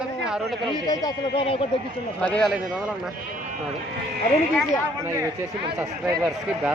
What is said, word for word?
పదివేల ఎనిమిది వందలు అన్న. అది వచ్చేసి మన సబ్స్క్రైబర్స్కి